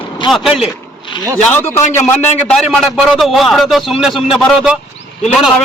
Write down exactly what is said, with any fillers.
ಹಾ ಕೇಳಿ. ಯಾವ್ದಕ್ಕೂ ಹಂಗೆ ಮೊನ್ನೆ ಹಂಗೆ ದಾರಿ ಮಾಡಕ್ ಬರೋದು ಹೋಗ್ಬಿಡೋದು ಸುಮ್ನೆ ಸುಮ್ನೆ ಬರೋದು ಇಲ್ಲ